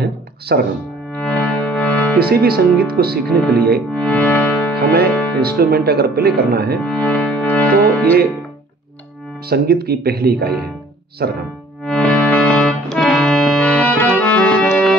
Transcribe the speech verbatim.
सरगम। किसी भी संगीत को सीखने के लिए हमें इंस्ट्रूमेंट अगर प्ले करना है तो ये संगीत की पहली इकाई है सरगम।